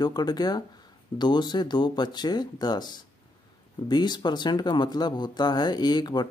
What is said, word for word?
जो कट गया, दो से दो पच्चे दस। बीस परसेंट का मतलब होता है एक बटा